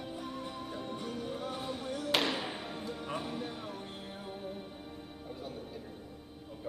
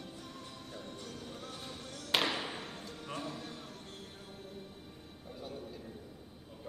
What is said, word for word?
Huh? I was on the interview. Okay.